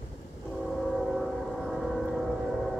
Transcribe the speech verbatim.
(no speech)